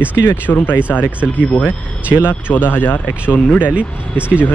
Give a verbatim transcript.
इसकी जो एक शोरूम प्राइस है आर एक्स एल की वो है छः लाख चौदह हज़ार एक सौ न्यू दिल्ली। इसकी जो है